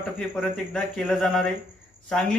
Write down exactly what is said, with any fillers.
वाटप हे परत एकदा केलं जाणार आहे। सांगली